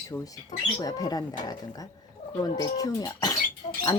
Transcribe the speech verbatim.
좋으실 듯 하고요. 베란다라든가 그런데 키우면 안